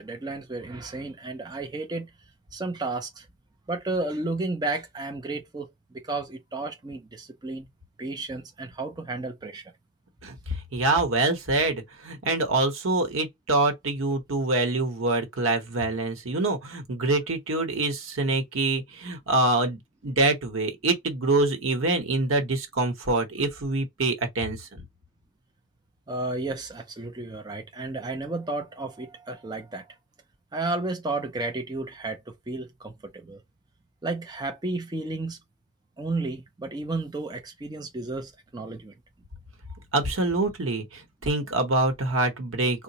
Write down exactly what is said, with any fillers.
Deadlines were insane and I hated some tasks. But uh, looking back, I am grateful because it taught me discipline, patience, and how to handle pressure. Yeah, well said. And also, it taught you to value work life balance. You know, gratitude is sneaky uh, that way. It grows even in the discomfort if we pay attention. Uh, yes, absolutely, you're right. And I never thought of it uh, like that. I always thought gratitude had to feel comfortable, like happy feelings only, but even though experience deserves acknowledgement. Absolutely. Think about heartbreak